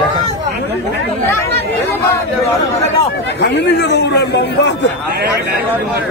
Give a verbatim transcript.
당연히 저도 우울한 마음